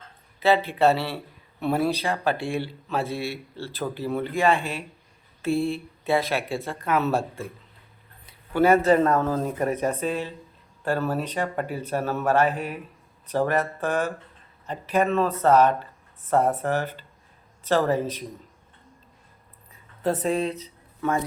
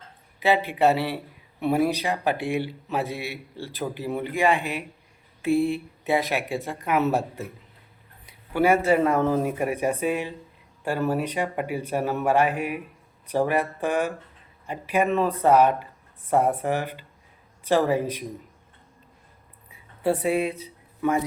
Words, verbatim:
त्या ठिकाणी मनीषा पाटील माझी छोटी मुलगी आहे, ती त्या शाखेचं काम बघते. पुण्यात जर नावनोंदणी करायची असेल तर मनीषा पाटीलचा नंबर आहे चौऱ्याहत्तर अठ्ठ्याण्णव साठ सहासष्ट चौऱ्याऐंशी. तसेच माझी